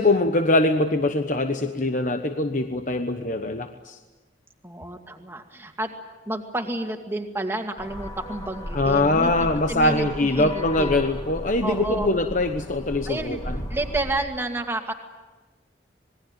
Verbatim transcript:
po manggagaling motibasyon tsaka disiplina natin kung di po tayo magre-relax. Oo, tama. At magpahilot din pala, nakalimutan kong banggitin. Ah, masaheng hilot, mga ganun po. Ay, di ko po Oo. po na-try. Gusto ko tuloy Ayun, subukan. literal na nakaka